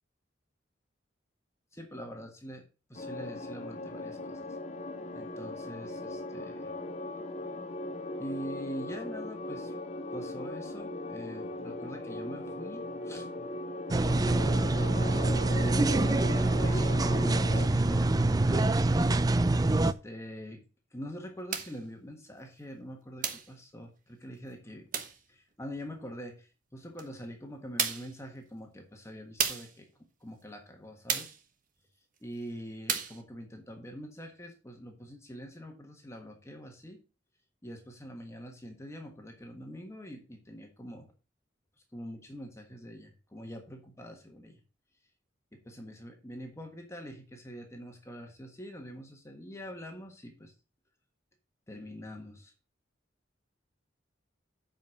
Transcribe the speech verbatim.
Sí, pues la verdad sí le, pues sí le, sí le aguanté varias cosas. Entonces, este, y ya nada, pues pasó eso. Eh, recuerda que yo me fui. Este, que no sé, recuerdo si le envió un mensaje, no me acuerdo qué pasó. Creo que le dije de que. Ah, no, ya me acordé. Justo cuando salí, como que me envió un mensaje, como que pues había visto de que, como que la cagó, ¿sabes? Y como que me intentó enviar mensajes, pues lo puse en silencio, no me acuerdo si la bloqueé o así. Y después en la mañana, al siguiente día, me acuerdo que era un domingo y, y tenía como, pues como muchos mensajes de ella, como ya preocupada según ella. Y pues se me hizo bien hipócrita, le dije que ese día tenemos que hablar sí o sí, nos vimos ese día, hablamos y pues terminamos.